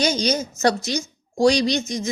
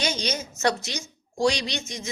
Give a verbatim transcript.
ये ये सब चीज, कोई भी चीज